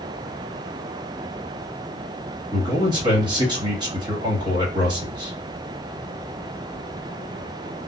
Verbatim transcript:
We'll go and spend six weeks with your uncle at Brussels.